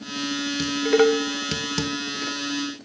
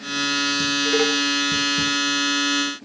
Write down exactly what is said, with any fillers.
(no speech)